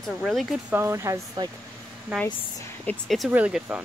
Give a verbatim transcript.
It's a really good phone, has like nice, it's, it's a really good phone.